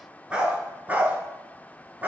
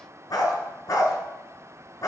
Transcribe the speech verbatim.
(no speech)